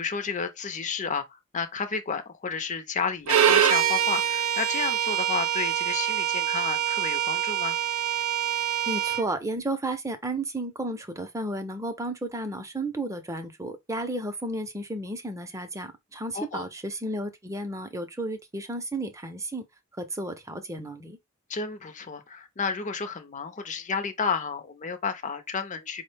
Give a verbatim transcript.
比如说这个自习室啊，那咖啡馆或者是家里阳光下画画，那这样做的话，对这个心理健康啊特别有帮助吗？没错，研究发现，安静共处的氛围能够帮助大脑深度的专注，压力和负面情绪明显的下降。长期保哦，持心流体验呢，有助于提升心理弹性和自我调节能力。真不错。那如果说很忙或者是压力大哈，我没有办法专门去